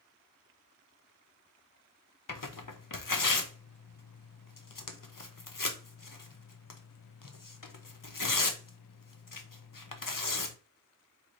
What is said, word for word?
(no speech)